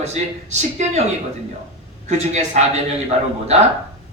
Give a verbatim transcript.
것이 십계명이거든요. 그 중에 사계명이 바로 뭐다?